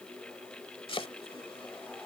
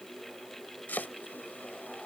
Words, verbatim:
(no speech)